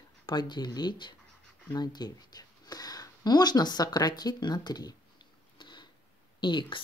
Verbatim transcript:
поделить на девять. Можно сократить на три. Х